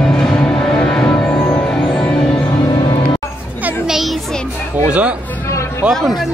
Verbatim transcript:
Amazing. What was that? What happened?